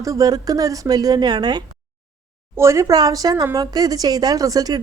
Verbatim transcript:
അത് വെറുക്കുന്ന ഒരു സ്മെല്ല് തന്നെയാണ്. ഒരു പ്രാവശ്യം നമുക്ക് ഇത് ചെയ്താൽ റിസൾട്ട്